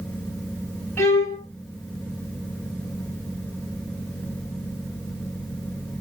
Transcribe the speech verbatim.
(no speech)